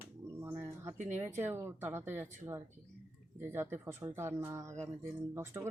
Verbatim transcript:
মানে হাতি নেমেছে ও তাড়াতে যাচ্ছিলো আর কি, যে যাতে ফসলটা আর না আগামী দিন নষ্ট করে